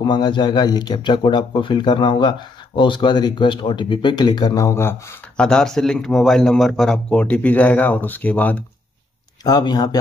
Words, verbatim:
आपको मांगा जाएगा। ये कैप्चा कोड आपको फिल करना होगा और उसके बाद रिक्वेस्ट ओटीपी पे क्लिक करना होगा। आधार से लिंक्ड मोबाइल नंबर पर आपको ओटीपी जाएगा और उसके बाद आप यहाँ पे